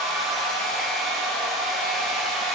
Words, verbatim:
(no speech)